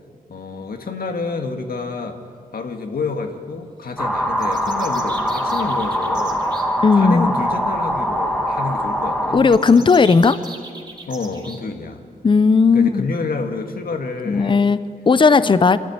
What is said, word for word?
어, 그 첫날은 우리가 바로 이제 모여가지고 가잖아. 근데 첫날 우리가 지금 아침에 모여서 산행은 음. 둘째 날 하기로 하는 게 좋을 것 같거든. 우리가 금토일인가? 어, 금토일이야. 그러니까 이제 음. 금요일 날 우리가 출발을 네. 오전에 출발.